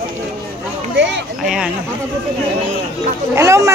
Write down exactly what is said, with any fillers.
Ayan. Hello, ma.